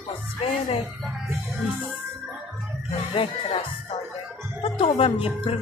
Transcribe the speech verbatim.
atmosferę i rekreacyjną. No to we mnie